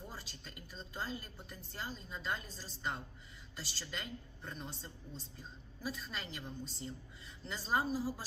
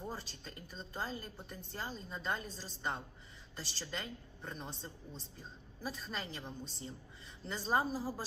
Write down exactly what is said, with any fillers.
Творчий та інтелектуальний потенціал і надалі зростав та щодень приносив успіх. Натхнення вам усім, незламного бажання.